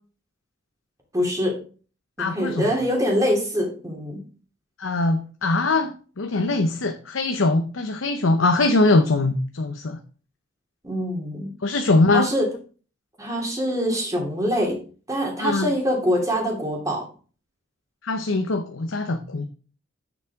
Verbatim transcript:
不是，你可以，大灰龙，呃，有点类似，嗯，呃啊，有点类似黑熊，但是黑熊啊，黑熊也有棕棕色，嗯，不是熊吗？它是它是熊类，但它是嗯，一个国家的国宝。它是一个国家的国。